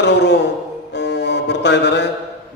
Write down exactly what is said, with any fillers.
ಅವರು ಬರ್ತಾ ಇದ್ದಾರೆ.